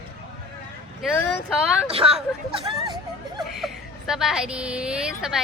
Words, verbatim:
หนึ่งสองสบายดีสบาย